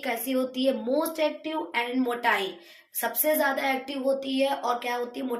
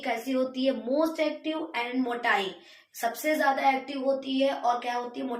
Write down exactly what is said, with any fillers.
कैसी होती है, मोस्ट एक्टिव एंड मोटाई, सबसे ज्यादा एक्टिव होती है और क्या होती है,